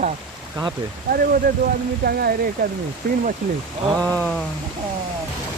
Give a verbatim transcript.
कहाँ पे? अरे वो तो दो आदमी टांगा है, एक आदमी तीन मछली।